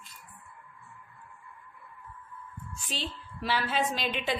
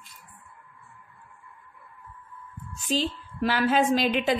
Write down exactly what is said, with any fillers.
See, ma'am has made it again.